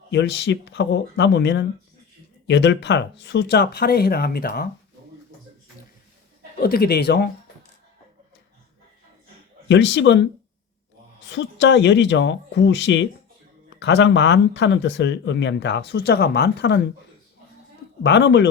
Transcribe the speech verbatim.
십 하고 남으면은 팔, 팔, 숫자 팔에 해당합니다. 어떻게 되죠? 십은 숫자 십이죠. 구, 십. 가장 많다는 뜻을 의미합니다. 숫자가 많다는, 많음을